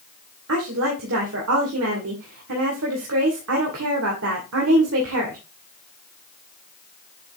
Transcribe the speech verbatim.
I should like to die for all humanity, and as for disgrace, I don't care about that. Our names may perish.